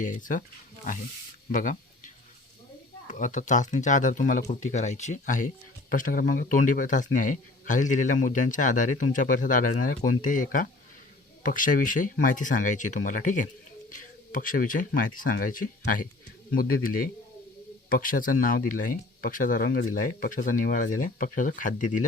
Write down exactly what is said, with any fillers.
यायचं आहे. बघा आता चाचणीच्या आधारे तुम्हाला कृती करायची आहे. प्रश्न क्रमांक तोंडी चाचणी आहे. खालील दिलेल्या मुद्द्यांच्या आधारे तुमच्या परिसरात आढळणाऱ्या कोणत्याही एका पक्षाविषयी माहिती सांगायची तुम्हाला. ठीक आहे, पक्षाविषयी माहिती सांगायची आहे. मुद्दे दिले, पक्षाचं नाव दिलं आहे, पक्षाचा रंग दिला आहे, पक्षाचा निवारा दिला आहे, पक्षाचं खाद्य दिलं